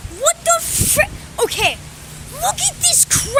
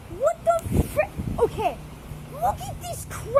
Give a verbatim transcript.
What the frick? Okay, look at this crap.